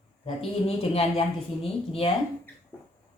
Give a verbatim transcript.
Berarti ini dengan yang di sini, gini ya.